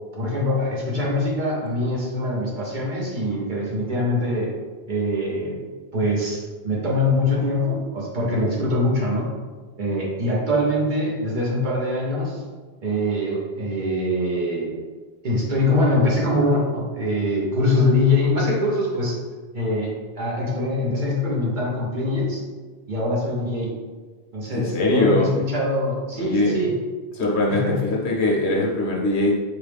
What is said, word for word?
Por ejemplo, eh, escuchar música a mí es una de mis pasiones y que definitivamente, eh, pues, me toma mucho tiempo, pues, porque lo disfruto mucho, ¿no? Eh, y actualmente, desde hace un par de años, eh, eh, estoy como bueno, empecé como, eh, cursos de D J, más que cursos, pues, eh, a exper empecé a experimentar con playlists y ahora soy D J. ¿En Entonces, he he serio? escuchado sí, sí, sí. Oye, sorprendente, fíjate que eres el primer D J